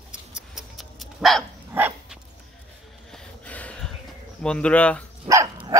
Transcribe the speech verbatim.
বন্ধুরা